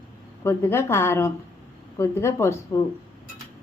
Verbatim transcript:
కొద్దిగా కారం, కొద్దిగా పసుపు,